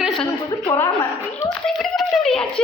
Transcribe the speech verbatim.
பொறாம.